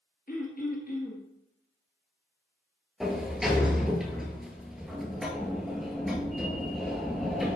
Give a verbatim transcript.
(no speech)